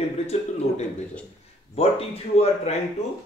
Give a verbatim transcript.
temperature to low temperature. But if you are trying to